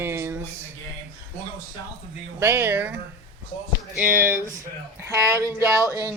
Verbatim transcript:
Bear is hiding out in